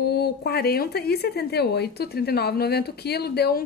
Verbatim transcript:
quarenta e setenta e oito, trinta e nove e noventa o quilo, deu um